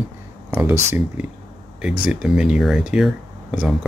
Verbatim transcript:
I'll just simply exit the menu right here as I'm